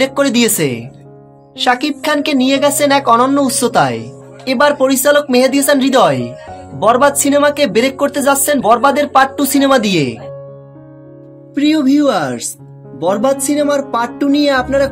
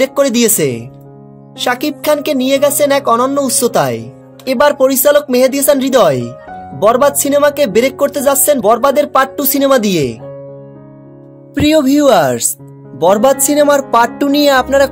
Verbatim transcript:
Check করে দিয়েছে। শাকিব খানকে নিয়ে গেছেন এক অনন্য উচ্চতায়। এবার পরিচালক মেহেদী হাসান হৃদয় বরবাদ সিনেমাকে ব্রেক করতে যাচ্ছেন বরবাদের পার্ট টু সিনেমা দিয়ে। প্রিয় ভিউয়ার্স, বরবাদ সিনেমার পার্ট টু নিয়ে আপনারা